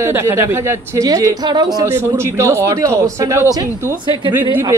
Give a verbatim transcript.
দেখা যাচ্ছে যে সঞ্চিত অর্থ সেটাও কিন্তু বৃদ্ধি